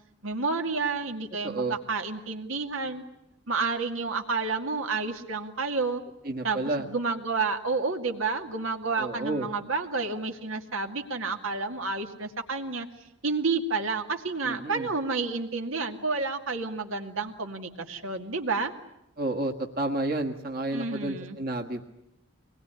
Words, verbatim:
memorya, hindi kayo Totoo. magkakaintindihan. Maaaring yung akala mo ayos lang kayo, Hindi na tapos pala. gumagawa oo, 'di ba? Gumagawa ka ng Oo. mga bagay o may sinasabi ka na akala mo ayos na sa kanya, hindi pala. Kasi nga Mm. paano mo maiintindihan kung wala kayong magandang komunikasyon, 'di ba? Oo, ta tama 'yun, sang-ayon ako dun sa Mhm. sinabi mo.